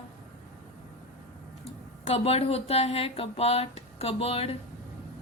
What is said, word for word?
cupboard होता है, कपाट, कबर्ड,